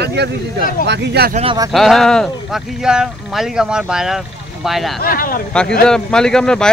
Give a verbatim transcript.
পাখি যে আছে না পাখি পাখি যার মালিক আমার বাইরা বাইরা পাখি যার মালিক আপনার